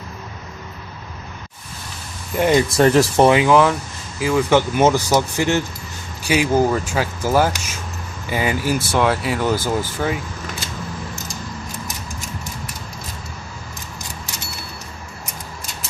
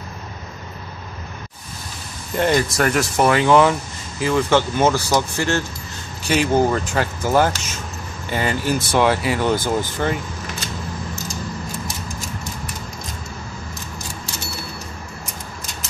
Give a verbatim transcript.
Okay, so just following on, here we've got the mortar slot fitted, key will retract the latch, and inside handle is always free.